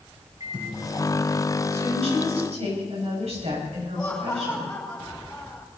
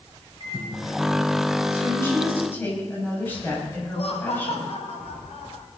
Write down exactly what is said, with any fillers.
So she was to take another step in her profession.